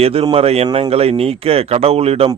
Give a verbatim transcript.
எதிர்மறை எண்ணங்களை நீக்க கடவுளிடம்